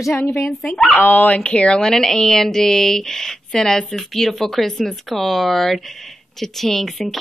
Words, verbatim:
Tonya Van Sink. Oh, and Carolyn and Andy sent us this beautiful Christmas card to Tinks and